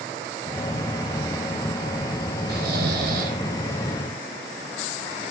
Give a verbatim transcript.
(no speech)